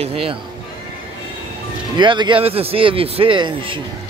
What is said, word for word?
Yeah. You have to get this to see if you fit.